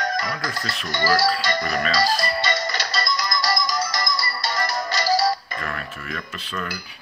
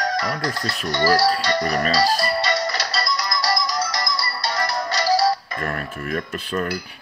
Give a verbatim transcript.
I wonder if this will work with a mouse. Going to the episode.